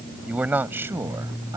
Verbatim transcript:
You are not sure.